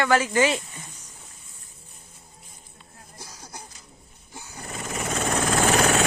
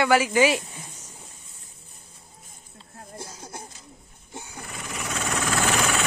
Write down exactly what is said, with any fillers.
Balik deui.